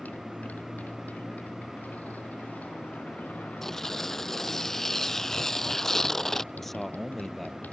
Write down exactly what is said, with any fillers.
I saw only that